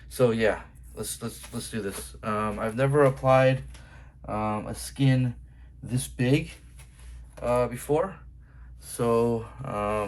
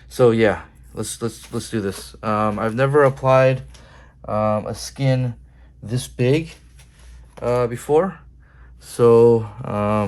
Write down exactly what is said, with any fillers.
So yeah, let's let's let's do this. Um, I've never applied um, a skin this big uh, before, so um,